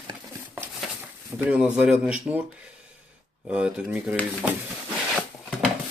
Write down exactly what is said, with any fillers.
Внутри у нас зарядный шнур. Это микро ю эс би.